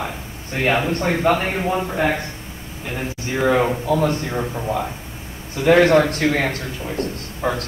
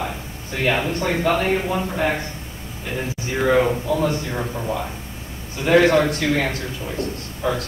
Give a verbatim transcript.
So yeah, it looks like it's about negative one for x, and then zero, almost zero for y. So there's our two answer choices, or